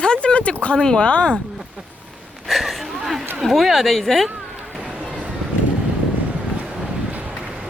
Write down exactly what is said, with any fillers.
사진만 찍고 가는 거야? 뭐 해야 돼 이제?